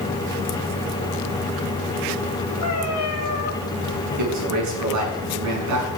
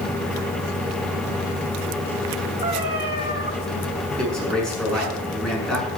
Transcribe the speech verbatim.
It was a race for life. You ran back.